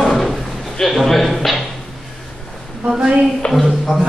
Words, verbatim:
Babai